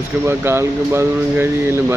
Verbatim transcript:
उसके बाद काल के बाद उन्होंने कहा जी